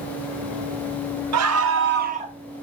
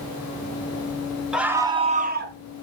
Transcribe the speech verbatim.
(no speech)